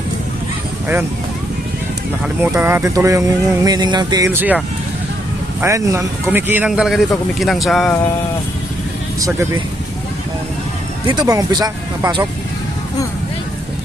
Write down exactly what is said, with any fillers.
Ayan, nakalimutan natin tuloy yung meaning ng T L C ah. Ayan, kumikinang talaga dito, kumikinang sa sa gabi. Dito bang umpisa? Napasok? Hmm.